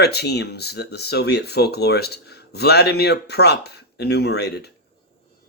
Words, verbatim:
teams that the Soviet folklorist Vladimir Propp enumerated.